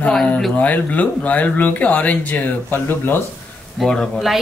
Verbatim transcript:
royal blue royal blue కి orange పళ్ళు blouse border